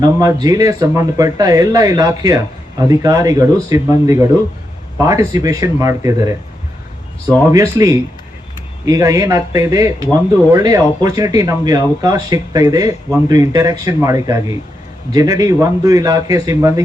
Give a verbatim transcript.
ನಮ್ಮ ಜಿಲ್ಲೆ ಸಂಬಂಧಪಟ್ಟ ಎಲ್ಲ ಇಲಾಖೆಯ ಅಧಿಕಾರಿಗಳು ಸಿಬ್ಬಂದಿಗಳು ಪಾರ್ಟಿಸಿಪೇಷನ್ ಮಾಡ್ತಿದ್ದಾರೆ. ಸೊ ಆಬ್ವಿಯಸ್ಲಿ ಈಗ ಏನಾಗ್ತಾ ಇದೆ, ಒಂದು ಒಳ್ಳೆಯ ಆಪರ್ಚುನಿಟಿ ನಮಗೆ ಅವಕಾಶ ಸಿಗ್ತಾ ಇದೆ ಒಂದು ಇಂಟರಾಕ್ಷನ್ ಮಾಡೋಕ್ಕಾಗಿ. ಜನರಲಿ ಒಂದು ಇಲಾಖೆ ಸಿಬ್ಬಂದಿ